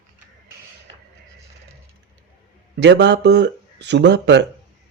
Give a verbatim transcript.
जब आप सुबह पर